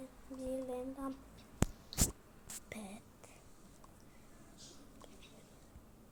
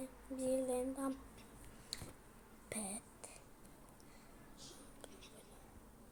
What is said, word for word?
Birilerinden pet.